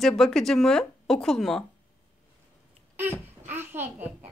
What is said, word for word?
Bakıcı mı, okul mu? Aferin.